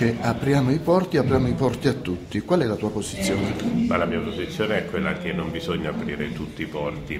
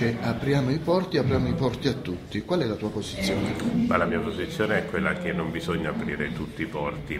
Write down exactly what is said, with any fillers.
Apriamo i porti, apriamo i porti a tutti. Qual è la tua posizione? Ma la mia posizione è quella che non bisogna aprire tutti i porti,